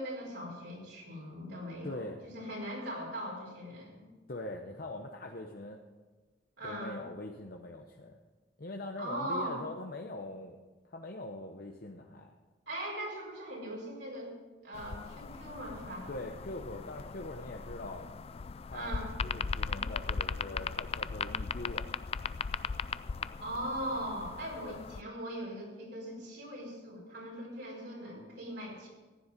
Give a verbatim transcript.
那个小学群都没有，对，就是很难找到这些人。对，你看我们大学群都没有，微信都没有群，因为当时我们毕业的时候，他没有他没有微信的还。哎，那时候不是很流行那个呃 Q Q 嘛，是吧？对 Q Q， 但是 Q Q 你也知道，嗯，就是提名的，或者是它它它容易丢了。哦，哎，我以前我有一个一个是七位数，他们说居然说能可以卖钱。